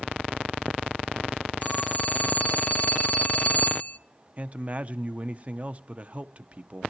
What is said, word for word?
Can't imagine you anything else but a help to people.